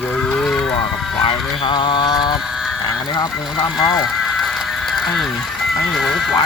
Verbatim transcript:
เยอะๆว่ากับไปเลยครับแข่งกันนี้ครับหนึ่งสามเอาไอ้ไอ้โอ้ไฟ